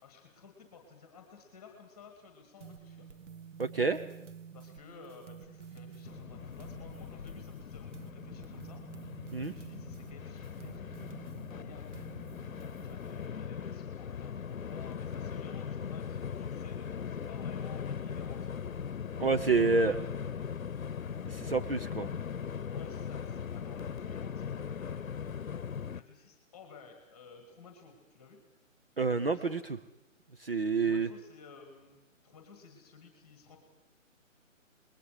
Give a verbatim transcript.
Ah, je serais tenté par te dire Interstellar comme ça, tu vois, de sans réfléchir. Ok. Parce que euh, bah, tu fais réfléchir sur plein de choses. Moi, moi, au début, ça me faisait réfléchir comme ça. Mmh. Je me suis dit, ça c'est quand même super. Ouais, c'est. C'est sans plus quoi. Oh, bah, euh, Truman Show, tu l'as vu? Euh, non, pas du tout. C'est. Truman Show, c'est euh, Truman Show, c'est celui qui se rend